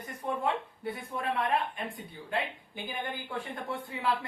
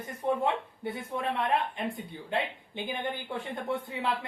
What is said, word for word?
This is for what, this is for हमारा MCQ, right. लेकिन अगर ये क्वेश्चन सपोज थ्री मार्क में